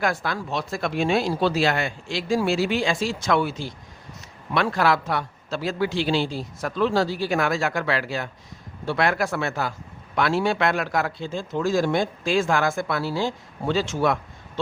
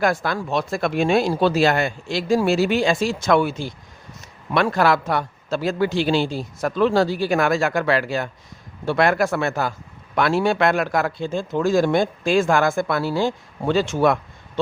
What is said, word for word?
का स्थान बहुत से कवियों ने इनको दिया है। एक दिन मेरी भी ऐसी इच्छा हुई थी, मन खराब था, तबीयत भी ठीक नहीं थी। सतलुज नदी के किनारे जाकर बैठ गया। दोपहर का समय था, पानी में पैर लटका रखे थे। थोड़ी देर में तेज़ धारा से पानी ने मुझे छुआ